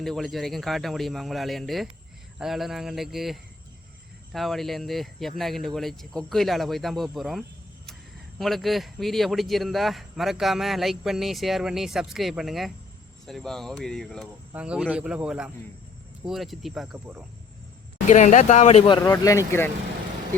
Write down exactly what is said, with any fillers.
ரெண்டு குளிச்சு வரைக்கும் காட்ட முடியுமா உங்களாலேண்டு. அதனால் நாங்கள் இன்றைக்கு தாவாடியிலேருந்து எஃப்னாக்கிண்டு குளிச்சு கொக்குயிலால் போய் தான் போக போகிறோம். உங்களுக்கு வீடியோ பிடிச்சிருந்தா மறக்காமல் லைக் பண்ணி ஷேர் பண்ணி சப்ஸ்கிரைப் பண்ணுங்கள். சரி வாங்க வீடியோக்குள்ளே போவோம். வாங்க வீடியோக்குள்ளே போகலாம். ஊரை சுற்றி பார்க்க போகிறோம். நிற்கிறேன்டா தாவாடி போகிற ரோட்டில் நிற்கிறேன்.